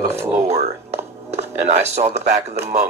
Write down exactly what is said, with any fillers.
the floor, and I saw the back of the monk